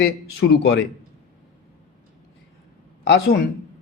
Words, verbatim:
শুরু করে। আসুন